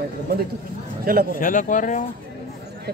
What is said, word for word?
Siya lang ko rin.